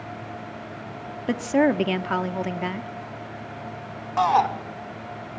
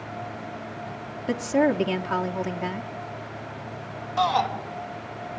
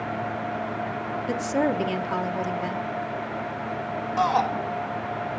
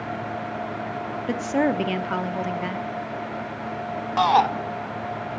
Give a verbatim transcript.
"But, sir," began Polly, holding back.